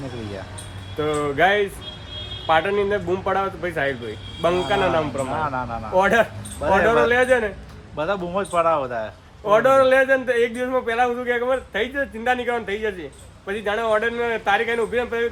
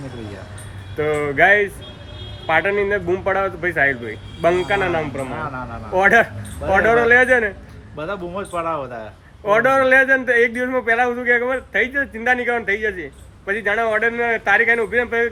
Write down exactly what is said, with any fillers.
તો ગાઈસ પાટણની અંદર બૂમ પડાવે તો ભાઈ સાહિલભાઈ બંકાના નામ પ્રમાણે ઓર્ડર ઓર્ડરો લે છે ને બધા બૂમ જ પડાવે બધા ઓર્ડરો લે છે ને તો એક દિવસમાં પહેલા શું કે ખબર થઈ જશે, ચિંતા નહીં કરવાની થઈ જશે. પછી જાણે ઓર્ડર તારીખ આવીને ઉભી રહે